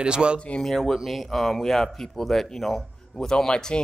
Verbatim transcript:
as well. Team here with me. Um, we have people that, you know, without my team,